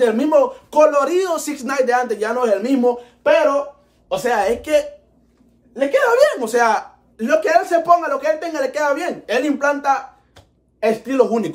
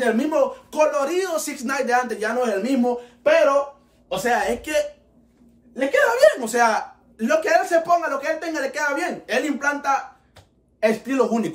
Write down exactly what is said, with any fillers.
El mismo colorido six nine de antes ya no es el mismo, pero, o sea, es que le queda bien, o sea, lo que él se ponga, lo que él tenga, le queda bien. Él implanta estilos únicos.